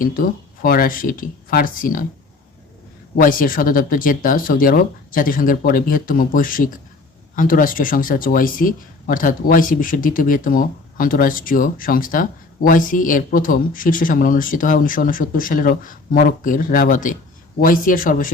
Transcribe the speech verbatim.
কিন্তু ফরাসি, এটি ফার্সি নয়। ওয়াইসি এর সদর দপ্তর জেদ্দা, সৌদি আরব। জাতিসংঘের পরে বৃহত্তম বৈশ্বিক আন্তঃরাষ্ট্রীয় সংস্থা হচ্ছে ওয়াইসি, অর্থাৎ ওয়াইসি বিশ্বের দ্বিতীয় বৃহত্তম আন্তঃরাষ্ট্রীয় সংস্থা। ওয়াইসি এর প্রথম শীর্ষ সম্মেলন অনুষ্ঠিত হয় উনিশশো উনসত্তর সালের মরক্কোর রাবাতে। ওয়াইসি এর সর্বশেষ